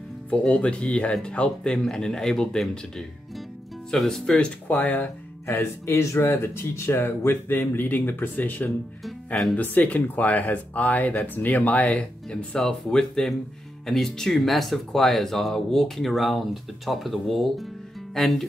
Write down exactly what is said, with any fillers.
for all that he had helped them and enabled them to do. So this first choir has Ezra, the teacher, with them leading the procession, and the second choir has I, that's Nehemiah himself, with them, and these two massive choirs are walking around the top of the wall. And